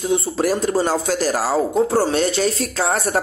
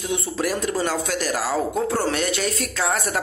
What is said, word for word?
do Supremo Tribunal Federal compromete a eficácia da